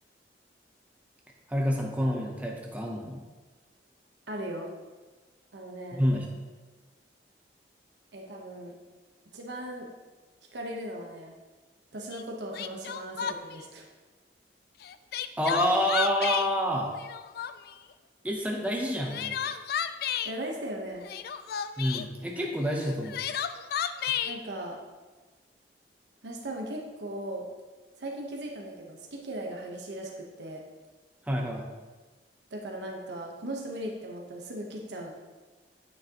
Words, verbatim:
はるかさん好みのタイプとかあんの？あるよ。あのね、どんな人？え、多分、一番聞かれるのはね、私のことを楽しませてくれる人。ああー、え、それ大事じゃん。いや、大事だよね。うん。え、結構大事だと思う。なんか、私多分結構、最近気づいたんだけど、好き嫌いが激しいらしくって、はいはだからなんか、この人無理って思ったらすぐ切っちゃうの。